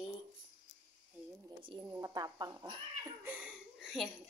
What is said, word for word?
Ayun guys, yun yung matapang oh. Ayan.